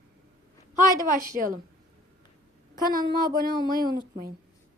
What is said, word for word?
Haydi başlayalım. Kanalıma abone olmayı unutmayın.